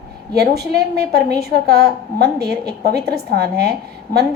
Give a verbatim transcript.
यरूशलेम में परमेश्वर का मंदिर एक पवित्र स्थान है। मंदिर